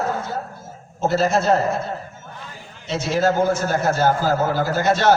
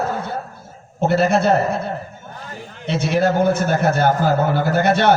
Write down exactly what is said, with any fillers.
ওকে দেখা যায়? এই যে এরা বলেছে দেখা যায়, আপনারা বলেন ওকে দেখা যায়?